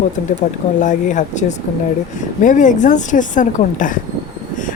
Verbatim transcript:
పోతుంటే పట్టుకొని లాగి హక్ చేసుకున్నాడు. మేబీ ఎగ్జామ్ స్ట్రెస్ అనుకుంటా.